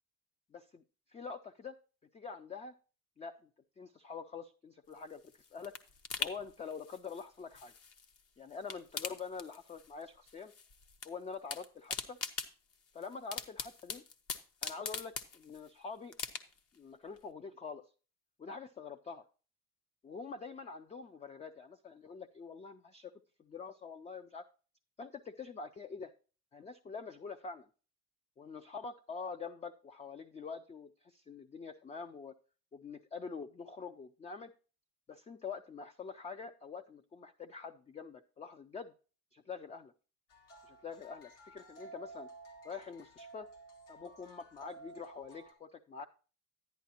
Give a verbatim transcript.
بس في لقطه كده بتيجي عندها لا انت بتنسى اصحابك خلاص، بتنسى كل حاجه، بتركز في اهلك. وهو انت لو لا قدر الله حصل لك حاجه، يعني انا من التجارب انا اللي حصلت معايا شخصيا هو ان انا تعرضت لحادثه. فلما تعرضت للحادثه دي انا عاوز اقول لك ان اصحابي ما كانوش موجودين خالص، ودي حاجه استغربتها. وهم دايما عندهم مبررات، يعني مثلا اللي يقول لك ايه والله معلش كنت في الدراسه والله مش عارف. فانت بتكتشف بعد كده ايه ده، الناس كلها مشغوله فعلا، وان اصحابك اه جنبك وحواليك دلوقتي وتحس ان الدنيا تمام و... وبنتقابل وبنخرج وبنعمل. بس انت وقت ما يحصل لك حاجه او وقت ما تكون محتاج حد جنبك في لحظه جد مش هتلاقي غير اهلك، مش هتلاقي غير اهلك. فكره ان انت مثلا رايح المستشفى ابوك وامك معاك بيجروا حواليك، اخواتك معاك،